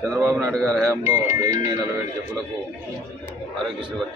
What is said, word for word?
చంద్రబాబు నాయుడు గారి హయాంలో వెయ్యి నలభై ఏడు జబ్బులకు ఆరోగ్యశ్రీ